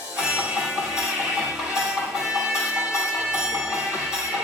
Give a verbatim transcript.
(no speech)